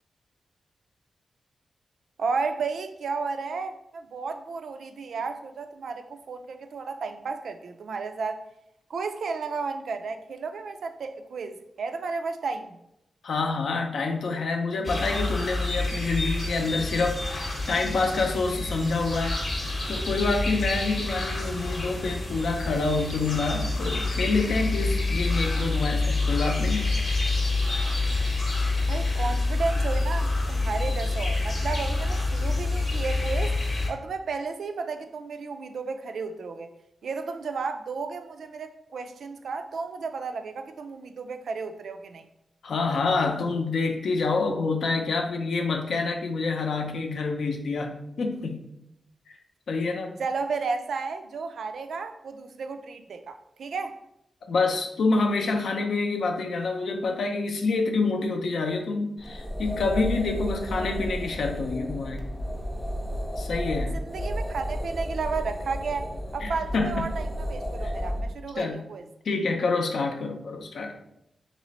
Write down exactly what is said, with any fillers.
और भाई क्या हो रहा है? मैं बहुत बोर हो रही थी यार, सोचा तुम्हारे को फोन करके थोड़ा टाइम पास करती हूँ तुम्हारे साथ। क्विज खेलने का मन कर रहा है, खेलोगे मेरे साथ? क्विज है तुम्हारे पास टाइम? हाँ हाँ, टाइम तो है। मुझे पता है कि तुमने मुझे अपनी जिंदगी के अंदर सिर्फ टाइम पास का सोर्स समझा हुआ है। तो कोई बात नहीं, मैं भी तुम्हारी उम्मीदों पे पूरा खड़ा उतरूंगा। तो खेल लेते हैं कि ये गेम को तुम्हारे साथ, कोई बात नहीं। भाई कॉन्फिडेंस हो ना तुम्हारे जैसा हो। मतलब अभी मैंने शुरू भी नहीं किए क्विज और तुम्हें पहले से ही पता है कि तुम मेरी उम्मीदों पे खरे उतरोगे। ये तो तुम जवाब दोगे मुझे मेरे क्वेश्चंस का तो मुझे पता लगेगा कि तुम उम्मीदों पे खरे उतरे हो कि नहीं। हाँ हाँ, तुम देखती जाओ होता है क्या, फिर ये मत कहना कि मुझे हरा के घर भेज दिया। सही है ना? चलो फिर ऐसा है, जो हारेगा वो दूसरे को ट्रीट देगा, ठीक है? बस तुम हमेशा खाने पीने की बातें करना, मुझे पता है कि इसलिए इतनी मोटी होती जा रही हो तुम, कि कभी भी देखो बस खाने पीने की शर्त हो रही है तुम्हारी। सही है। जिंदगी में खाने पीने के अलावा रखा गया है? अब फालतू में और टाइम ना वेस्ट करो मेरा, मैं शुरू कर चल, दूं क्विज। ठीक है, करो स्टार्ट, करो करो स्टार्ट।